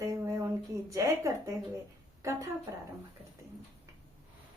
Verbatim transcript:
करते हुए, उनकी जय करते हुए कथा प्रारंभ करते हैं।